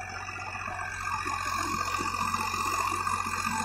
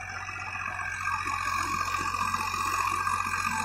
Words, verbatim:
(no speech)